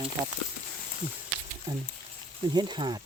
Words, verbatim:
ครับอันมันเห็นหาด